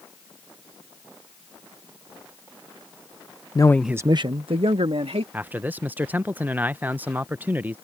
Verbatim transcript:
Knowing his mission, the younger man hates. After this, Mister Templeton and I found some opportunities.